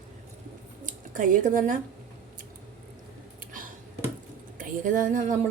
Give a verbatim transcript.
കൈയൊക്കെ തന്നെ കൈയൊക്കെ തന്നെ നമ്മൾ